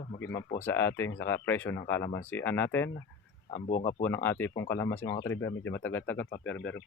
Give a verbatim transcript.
Magiman po sa ating saka presyo ng kalamansi natin. Ang bunga po ng ating pong kalamansi mga katribe medyo matagal-tagal pa pero meron